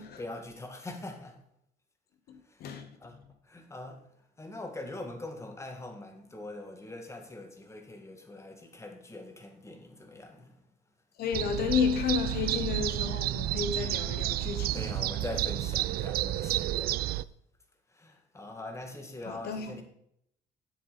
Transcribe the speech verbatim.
不要剧透。啊啊哎，那我感觉我们共同爱好蛮多的，我觉得下次有机会可以约出来一起看剧还是看电影，怎么样？可以的，等你看了《黑镜》的时候，我们可以再聊一聊剧情。对啊，我们再分享一下我们的心得。好好，那谢谢哦，谢谢你。